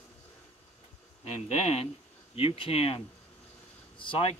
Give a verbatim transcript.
And then you can cycle